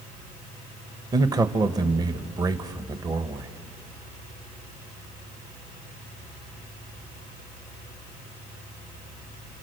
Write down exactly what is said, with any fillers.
Then a couple of them made a break from the doorway.